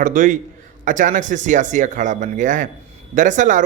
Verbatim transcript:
हरदोई अचानक से सियासी अखाड़ा बन गया है। दरअसल